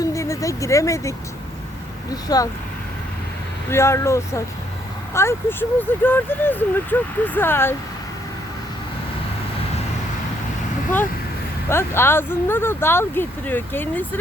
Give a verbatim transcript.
Denize giremedik. Lütfen duyarlı olsak. Ay kuşumuzu gördünüz mü? Çok güzel. Bak ağzında da dal getiriyor. Kendisine